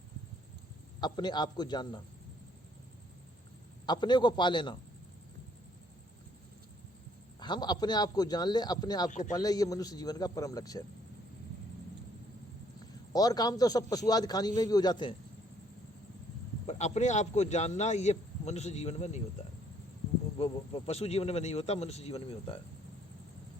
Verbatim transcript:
अपने आप को जानना, अपने को पा लेना। हम अपने आप को जान लें, अपने आप को पा लें, ये मनुष्य जीवन का परम लक्ष्य है। और काम तो सब पशुआदि खानी में भी हो जाते हैं, पर अपने आप को जानना ये मनुष्य जीवन में नहीं होता है, पशु जीवन में नहीं होता, मनुष्य जीवन में होता है।